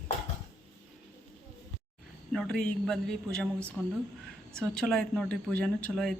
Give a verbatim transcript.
ನೋಡ್ರಿ ಈಗ ಬಂದ್ವಿ ಪೂಜೆ ಮುಗಿಸ್ಕೊಂಡು. ಸೊ ಚಲೋ ಆಯ್ತು ನೋಡ್ರಿ, ಪೂಜೆನೂ ಚಲೋ ಆಯ್ತು.